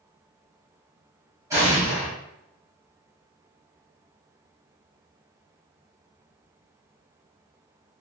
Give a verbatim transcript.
(no speech)